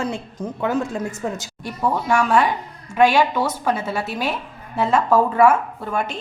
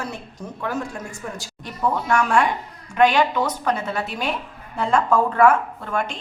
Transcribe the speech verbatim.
குழம்புல மிக்ஸ் பண்ணி வச்சு இப்போது நாம் ட்ரையாக டோஸ்ட் பண்ணது எல்லாத்தையுமே நல்லா பவுடராக ஒரு வாட்டி